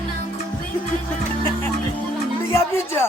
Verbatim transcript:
Liga picha.